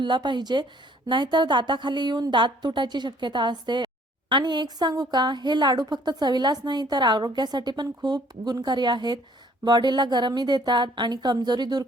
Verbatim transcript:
खाल्ला पाहिजे, नाहीतर दाताखाली येऊन दात तुटायची शक्यता असते। आणि एक सांगू का, हे लाडू फक्त चवीलाच नाही तर आरोग्यासाठी पण खूप गुणकारी आहेत। बॉडीला गरमी देतात आणि कमजोरी दूर